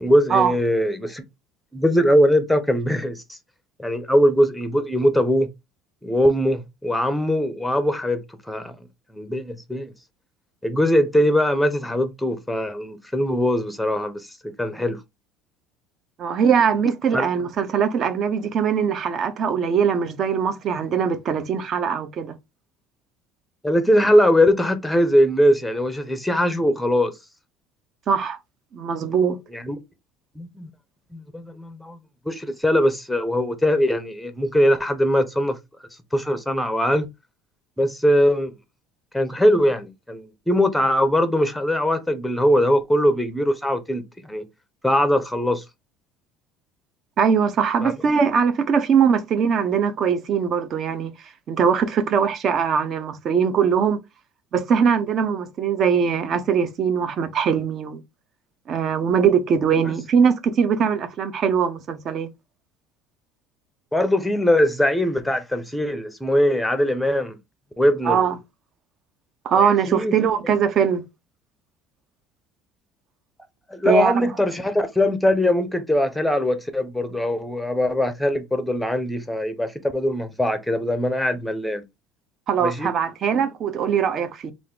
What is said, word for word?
جزء اه بس الجزء الاولاني بتاعه كان بائس. يعني اول جزء يموت يموت ابوه وامه وعمه وابو حبيبته، فكان بائس بائس. الجزء التاني بقى ماتت حبيبته، ففيلم باظ بصراحة، بس كان حلو. آه، هي ميزة ال- المسلسلات الأجنبي دي كمان إن حلقاتها قليلة، مش زي المصري عندنا بالتلاتين حلقة وكده. ثلاثين حلقة ويا ريته حتى حاجة زي الناس، يعني مش هتحسيه حشو وخلاص. صح، مظبوط. يعني ممكن ممكن سبايدر مان ده ملوش رسالة بس، وهو تا- يعني ممكن إلى حد ما يتصنف ستاشر سنة أو أقل، بس آم، كان حلو يعني، كان في متعة، أو برضه مش هتضيع وقتك باللي هو ده، هو كله بيكبيره ساعة وتلت يعني، فقعدة تخلصه. أيوة صح، بس فاهم؟ على فكرة في ممثلين عندنا كويسين برضو يعني. أنت واخد فكرة وحشة عن المصريين كلهم، بس احنا عندنا ممثلين زي آسر ياسين وأحمد حلمي و... آه، وماجد الكدواني. بس في ناس كتير بتعمل أفلام حلوة ومسلسلات. برضه في الزعيم بتاع التمثيل اسمه إيه، عادل إمام وابنه. اه اه، أنا شفت في في له كذا فيلم. لو عندك آه، ترشيحات افلام تانية ممكن تبعتها لي على الواتساب برضو، او أبقى ابعتها لك برضو اللي عندي، فيبقى في تبادل منفعة كده بدل ما انا قاعد ملان. خلاص ماشي. هبعتها لك وتقولي رأيك فيه.